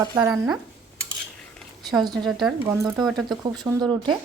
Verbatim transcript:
পাতলা রান্না। সজনে ডাঁটার গন্ধটাও এটাতে খুব সুন্দর ওঠে।